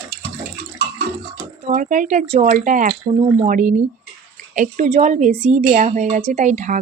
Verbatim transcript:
তরকারিটার জলটা এখনও মরেনি, একটু জল বেশিই দেওয়া হয়ে গেছে, তাই ঢাক